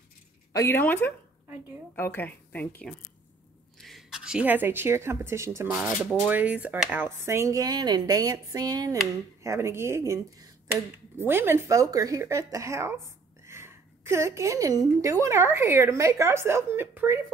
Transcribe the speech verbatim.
Oh, you don't want to? I do. Okay, thank you. She has a cheer competition tomorrow. The boys are out singing and dancing and having a gig, and the women folk are here at the house cooking and doing our hair to make ourselves pretty for